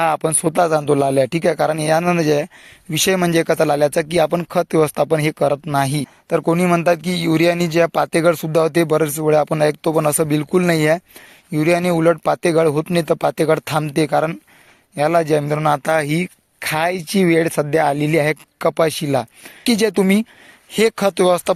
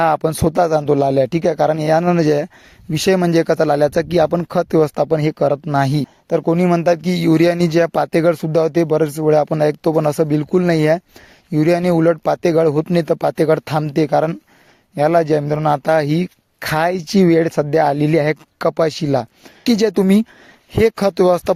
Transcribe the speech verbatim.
आपण स्वतःच आणतो लाल्या, ठीक आहे. कारण यानं जे विषय म्हणजे कसा लाल्याचा की आपण खत व्यवस्थापन हे करत नाही. तर कोणी म्हणतात की युरियाने जे पातेगड सुद्धा होते, बरेच वेळा आपण ऐकतो, पण असं बिलकुल नाही आहे. युरियाने उलट पातेगड होत नाही तर पातेगड थांबते. कारण याला जे मित्रांनो आता ही खायची वेळ सध्या आलेली आहे कपाशीला की जे तुम्ही हे खत व्यवस्थापन